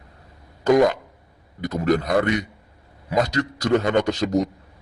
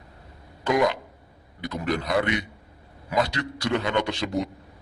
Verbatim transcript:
Kelak, di kemudian hari, masjid sederhana tersebut